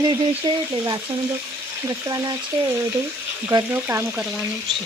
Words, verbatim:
લીધી છે એટલે વાસણ ઘસવાના છે, બધું ઘરનું કામ કરવાનું છે.